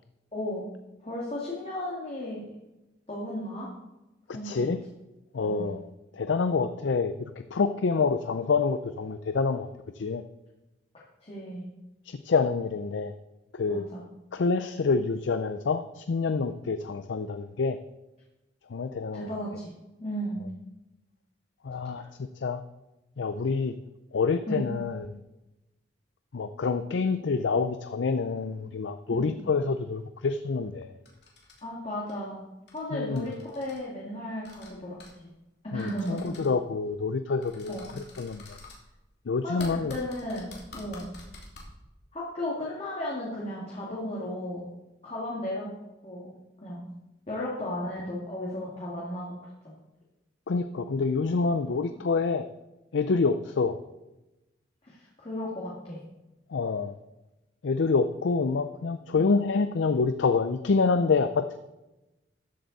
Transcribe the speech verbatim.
어, 벌써 십 년이 넘었나? 그치? 음, 어, 대단한 것 같아. 이렇게 프로게이머로 장수하는 것도 정말 대단한 것 같아. 그치? 그치. 쉽지 않은 일인데, 그 맞아. 클래스를 유지하면서 십 년 넘게 장수한다는 게 정말 대단한 것 같아. 대단하지. 음, 어. 아, 진짜. 야, 우리 어릴 음, 때는 뭐 그런 게임들 나오기 전에는 우리 막 음. 놀이터에서도 놀고 그랬었는데, 아, 맞아. 사실 음, 놀이터에 맨날 가고 놀았지. 음, 친구들하고 놀이터에서 놀고 어, 그랬었는데, 사실 요즘은, 그때는, 어, 학교 끝나면은 그냥 자동으로 가방 내려놓고 그냥 연락도 안 해도 거기서 다 만나고 그랬잖아. 그니까. 근데 요즘은 놀이터에 애들이 없어. 그럴 것 같아. 어, 애들이 없고, 막 그냥 조용해. 그냥 놀이터가. 있기는 한데, 아파트